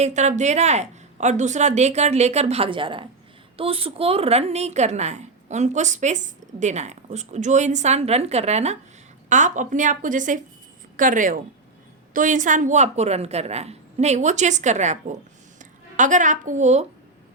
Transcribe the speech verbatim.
एक तरफ दे रहा है और दूसरा देकर लेकर भाग जा रहा है, तो उसको रन नहीं करना है, उनको स्पेस देना है। उसको जो इंसान रन कर रहा है ना, आप अपने आप को जैसे कर रहे हो तो इंसान वो आपको रन कर रहा है, नहीं वो चेस कर रहा है आपको। अगर आपको वो